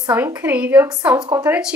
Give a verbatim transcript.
incrível, que são os contratipos.